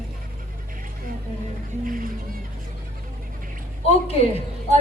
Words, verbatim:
Okay.